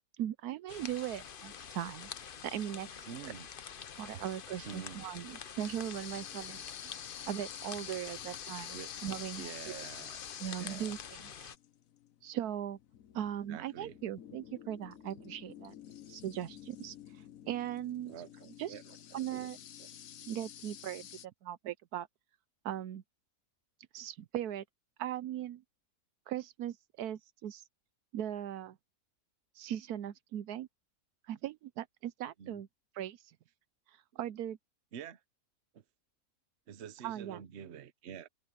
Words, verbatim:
Mm, I may do it next time. I mean, next year Mm, for our Christmas mm, one, especially when my son is a bit older at that time, yeah, knowing how to, yeah, you know, yeah, do things. So, um, I thank exactly. you. Thank you for that. I appreciate that suggestions. And Welcome. just wanna get deeper into the topic about um spirit. I mean, Christmas is just the season of giving. I think that is that Mm. the phrase or the. Yeah, it's the Oh season yeah, of giving. Yeah,